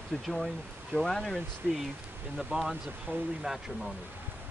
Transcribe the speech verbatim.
to join Joanna and Steve in the bonds of holy matrimony.